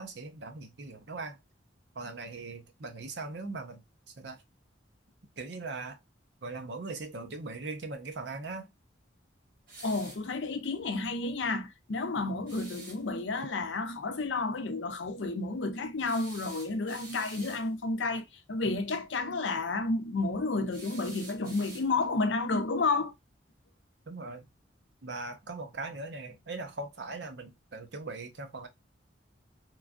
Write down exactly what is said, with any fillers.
nó sẽ đảm nhiệm cái việc nấu ăn. Còn lần này thì bạn nghĩ sao nếu mà mình sao ta kiểu như là gọi là mỗi người sẽ tự chuẩn bị riêng cho mình cái phần ăn á? Ồ, tôi thấy cái ý kiến này hay ấy nha. Nếu mà mỗi người tự chuẩn bị á, là khỏi phải lo cái vụ là khẩu vị mỗi người khác nhau, rồi đứa ăn cay, đứa ăn không cay. Bởi vì chắc chắn là mỗi người tự chuẩn bị thì phải chuẩn bị cái món mà mình ăn được, đúng không? Đúng rồi. Và có một cái nữa nè, đấy là không phải là mình tự chuẩn bị cho phần